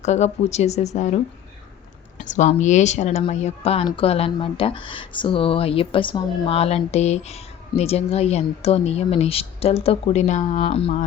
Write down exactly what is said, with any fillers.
చక్కగా పూజ చేసేసారు. స్వామియే శరణం అయ్యప్ప అనుకోవాలన్నమాట. సో అయ్యప్ప స్వామి మాలంటే నిజంగా ఎంతో నియమ నిష్టలతో కూడిన మాల.